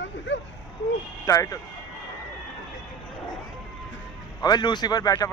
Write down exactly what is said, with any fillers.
Tight. अबे Lucifer बैठा